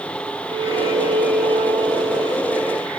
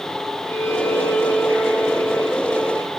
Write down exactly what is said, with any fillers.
(no speech)